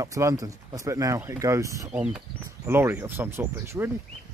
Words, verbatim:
up to London. I bet now it goes on a lorry of some sort, but it's really